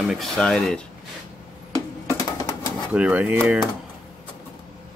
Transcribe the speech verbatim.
I'm excited. Put it right here.